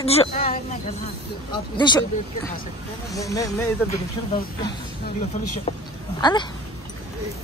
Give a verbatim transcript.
देखो मैं मैं इधर